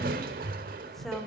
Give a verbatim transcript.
So